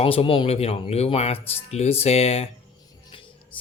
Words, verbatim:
สองชั่วโมงเลยพี่น้องหรือมาหรือแซ่